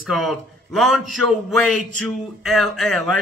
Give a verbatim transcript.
It's called Launch Your Way to L A.